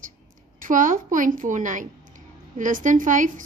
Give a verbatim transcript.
twelve point four nine. Less than five,